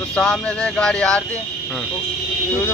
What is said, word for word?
तो सामने से गाड़ी आ रही थी।